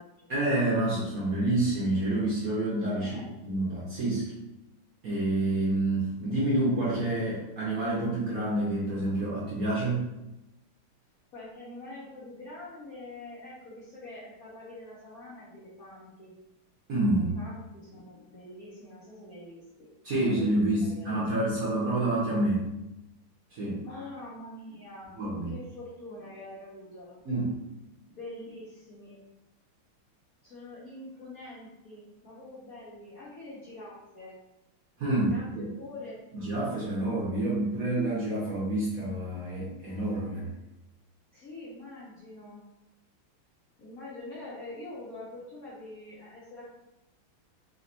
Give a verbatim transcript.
Eh, ma so- sono bellissimi, cioè, io li ho visti proprio da vicino, sono pazzeschi. E, dimmi tu qualche animale un po' più grande che per esempio a ti piace? Qualche animale un po' più grande, ecco, visto che parlavi della savana, gli elefanti. Gli Mm. elefanti sono bellissimi, non so se li hai visti. Sì, sì, li ho visti. Hanno Praticamente. attraversato proprio davanti a me. Sì, Mamma mia, enormi. che fortuna che hai avuto. Mm. Bellissimi. Sono imponenti, ma proprio belli. Anche le giraffe. Le Mm. giraffe pure. Giraffe sono enormi. Io pure la giraffa l'ho vista, ma è enorme. Sì, immagino. Immagino. Noi- eh, io ho avuto la fortuna di eh, essere